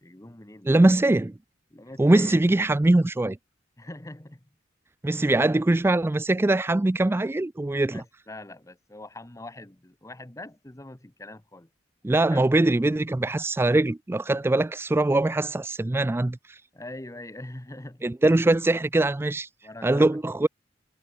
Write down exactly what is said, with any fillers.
يجيبوهم منين دول؟ اللمسيه. لمسيه. وميسي بيجي يحميهم شويه. ميسي بيعدي كل شويه على اللمسيه كده، يحمي كام عيل ويطلع. بس لا لا، بس هو حمى واحد واحد بس ظبط الكلام خالص. لا، ما هو بدري بدري كان بيحسس على رجله، لو خدت بالك الصوره وهو بيحسس على السمان عنده. ايوه ايوه. اداله شويه سحر كده على الماشي. قال له مارادونا. خد.